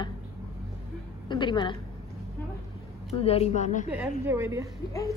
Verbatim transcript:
Lu dari mana? Lu dari mana? D R J W dia.